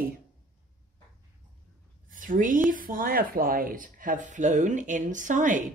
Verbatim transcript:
Three fireflies have flown inside.